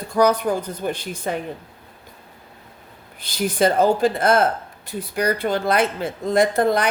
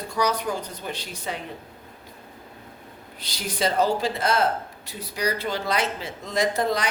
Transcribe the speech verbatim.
The crossroads is what she's saying. She said, open up to spiritual enlightenment. Let the light